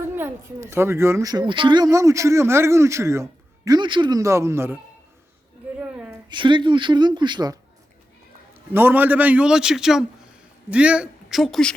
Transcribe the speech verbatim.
Yani kümes. Tabii görmüşüm. Uçuruyorum lan uçuruyorum. Her gün uçuruyorum. Dün uçurdum daha bunları. Görüyorum yani. Sürekli uçurduğum kuşlar. Normalde ben yola çıkacağım diye çok kuş